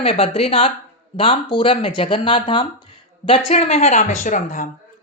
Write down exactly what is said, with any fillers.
में बद्रीनाथ धाम, पूरब में जगन्नाथ धाम, दक्षिण में है रामेश्वरम धाम।